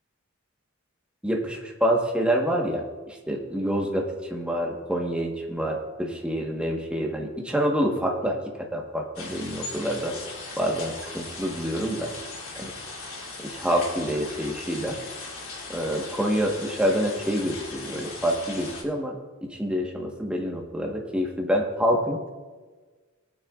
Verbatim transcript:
Yapışmış bazı şeyler var ya, işte Yozgat için var, Konya için var, Kırşehir, Nevşehir. Hani İç Anadolu farklı, hakikaten farklı. Belli noktalarda bazen sıkıntılı buluyorum da. Hani hiç halkıyla, yaşayışıyla. Ee, Konya dışarıdan hep şey gösteriyor, böyle farklı gözüküyor ama içinde yaşaması belli noktalarda keyifli. Ben halkın